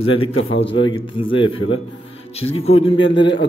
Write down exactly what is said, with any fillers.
Özellikle falcılara gittiğinizde yapıyorlar. Çizgi koyduğum yerlere